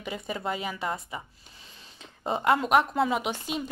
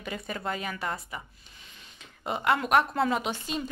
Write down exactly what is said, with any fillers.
prefer varianta asta. Am, acum am luat o simplă.